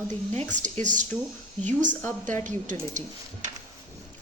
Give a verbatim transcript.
The next is to use up that utility.